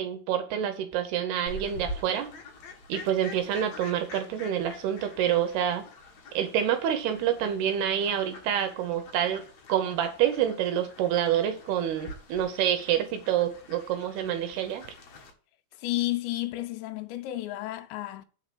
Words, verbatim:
importe la situación a alguien de afuera y pues empiezan a tomar cartas en el asunto, pero o sea, el tema, por ejemplo, también hay ahorita como tal combates entre los pobladores con, no sé, ejército o cómo se maneja allá. Sí, sí, precisamente te iba a